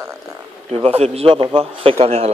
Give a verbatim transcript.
Tu vas faire bisous à papa. Fais câlin alors.